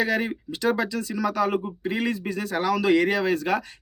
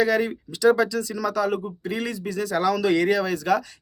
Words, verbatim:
గారి mister Bachchan cinema తాలూకు pre release business ఎలా ఉందో ఏరియా వైజ్గా